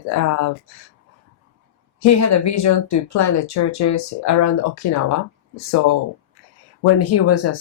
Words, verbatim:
Uh, he had a vision to plant churches around Okinawa. So when he was a